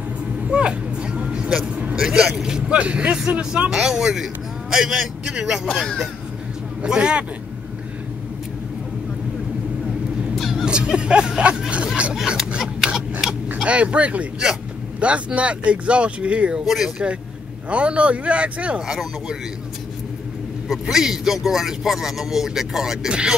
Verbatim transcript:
What? Nothing. Exactly. What, missing or something? I don't know what it is. Hey, man, give me a rapper money, bro. What hey. happened? Hey, Brinkley. Yeah. That's not exhaust you here. What is okay? it? I don't know. You ask him. I don't know what it is. But please don't go around this parking lot no more with that car like that.